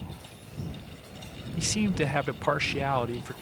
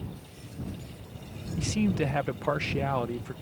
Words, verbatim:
He seemed to have a partiality for